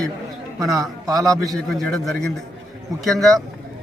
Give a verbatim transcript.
మన పాలాభిషేకం చేయడం జరిగింది. ముఖ్యంగా